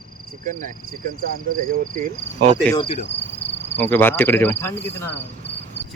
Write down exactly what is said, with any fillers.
Chicken नाही, चिकनचा अंदाज याच्यावरती येईल. ओके ओके, भात तिकडे ठेवू. थंड किती ना